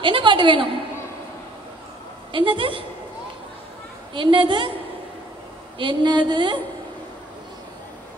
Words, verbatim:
என்ன பாட்டு வேணும்? என்னது என்னது என்னது